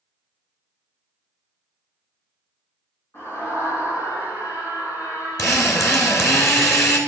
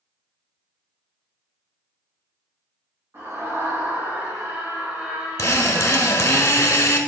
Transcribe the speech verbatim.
(no speech)